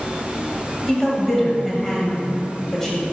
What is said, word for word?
He felt bitter and angry, but she